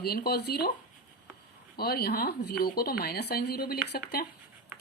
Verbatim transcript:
again cos zero, और यहाँ zero को तो माइनस साइन जीरो भी लिख सकते हैं,